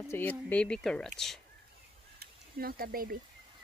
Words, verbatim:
To eat baby carrot. Not a baby.